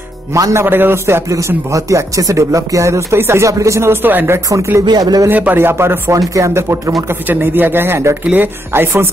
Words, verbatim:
मानना पड़ेगा दोस्तों एप्लीकेशन बहुत ही अच्छे से डेवलप किया है दोस्तों। इस जो एप्लीकेशन है दोस्तों एंड्रॉइड फोन के लिए भी अवेलेबल है, पर यहाँ पर फोन के अंदर पोर्ट्रेट मोड का फीचर नहीं दिया गया है एंड्रॉइड के लिए। आईफोन